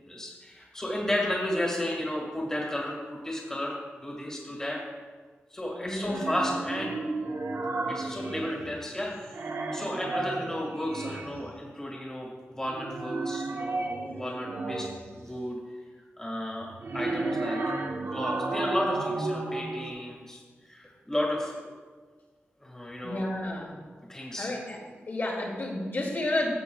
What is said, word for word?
So in that language they are saying, you know, put that color, put this color, do this, do that. So it's so fast and it's so labor intense, yeah. So and other, you know, works are, you know, including, you know, walnut works, you know, walnut based wood uh, items like clocks. There are a lot of things, you know, paintings, lot of uh, you know, Yeah. I things. mean, uh, yeah, to, just to, you know,